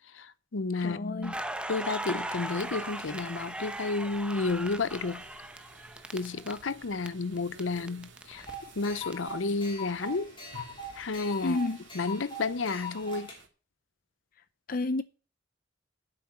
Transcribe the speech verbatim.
Mà Rồi. đôi ba tỷ tầm đấy thì không thể nào mà đi vay nhiều như vậy được. Thì chỉ có cách là một là mang sổ đỏ đi gán, hai là Ừm. bán đất bán nhà thôi. Ê, nh